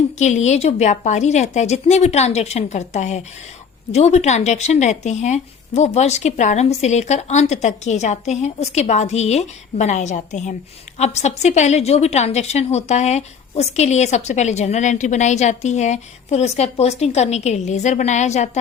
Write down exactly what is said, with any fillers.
के लिए जो व्यापारी रहता है, जितने भी ट्रांजैक्शन करता है, जो भी ट्रांजैक्शन रहते हैं वो वर्ष के प्रारंभ से लेकर अंत तक किए जाते हैं, उसके बाद ही ये बनाए जाते हैं। अब सबसे पहले जो भी ट्रांजैक्शन होता है उसके लिए सबसे पहले जर्नल एंट्री बनाई जाती है, फिर उसके बाद पोस्टिंग करने के लिए लेजर बनाया जाता है।